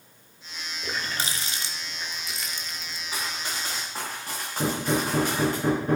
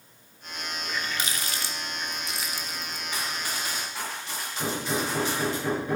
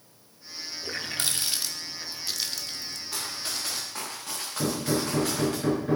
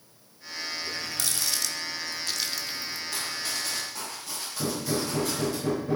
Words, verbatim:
(no speech)